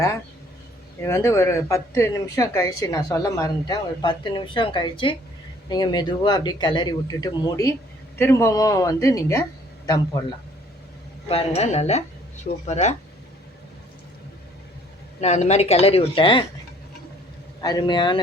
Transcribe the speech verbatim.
இது வந்து ஒரு பத்து நிமிஷம் கழித்து, நான் சொல்ல மறந்துட்டேன், ஒரு பத்து நிமிஷம் கழித்து நீங்கள் மெதுவாக அப்படியே கிளறி விட்டுட்டு மூடி திரும்பவும் வந்து நீங்கள் தம் போடலாம். பாருங்கள், நல்லா சூப்பராக நான் அந்த மாதிரி கிளறி விட்டேன். அருமையான